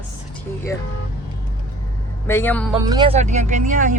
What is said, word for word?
ਠੀਕ ਹੈ। ਮੇਰੀਆਂ ਮੰਮੀਆਂ ਸਾਡੀਆਂ ਕਹਿੰਦੀਆਂ ਅਸੀਂ